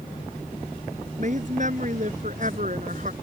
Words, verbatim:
May his memory live forever in our Huck